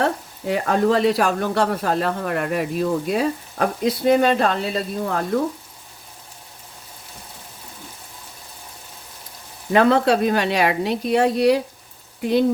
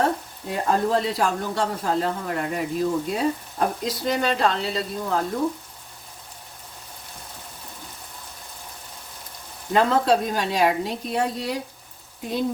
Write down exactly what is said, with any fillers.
ये आलू वाले चावलों का मसाला हमारा रेडी हो गया। अब इसमें मैं डालने लगी हूँ आलू। नमक अभी मैंने ऐड नहीं किया। ये तीन